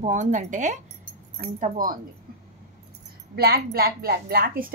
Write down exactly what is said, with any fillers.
బాగుందంటే అంత బాగుంది. బ్లాక్ బ్లాక్ బ్లాక్ బ్లాక్ ఇష్టం